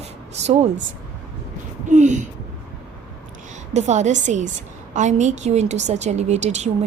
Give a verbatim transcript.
souls. The Father says, I make you into such elevated human